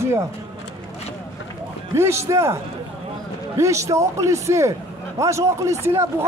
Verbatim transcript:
beshta beshta oqlisi. Mana shu oqlisilar bu